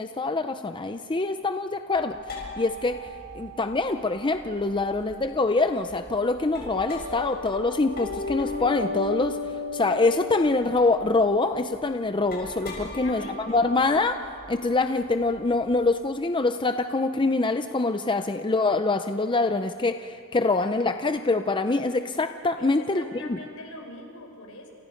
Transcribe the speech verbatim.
Es toda la razón, ahí sí estamos de acuerdo. Y es que también, por ejemplo, los ladrones del gobierno, o sea, todo lo que nos roba el Estado, todos los impuestos que nos ponen, todos los, o sea, eso también es robo, robo, eso también es robo, solo porque no es a mano armada, entonces la gente no, no, no los juzga y no los trata como criminales como lo, se hacen, lo, lo hacen los ladrones que, que roban en la calle, pero para mí es exactamente lo mismo.